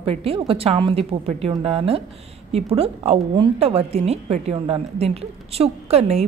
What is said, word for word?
పెట్టి ఒక చామంతి పువ్వు పెట్టి ఉండాను. ఇప్పుడు ఆ ఉంట వత్తిని పెట్టి ఉండాను. దీంట్లో చుక్క నెయ్యి